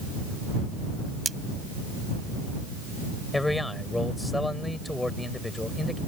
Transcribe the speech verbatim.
Every eye rolled sullenly toward the individual indicated.